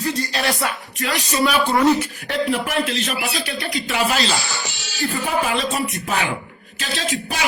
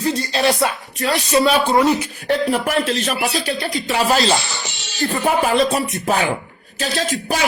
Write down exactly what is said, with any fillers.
du R S A, tu es un chômeur chronique et tu n'es pas intelligent parce que quelqu'un qui travaille là, il ne peut pas parler comme tu parles. Quelqu'un qui parle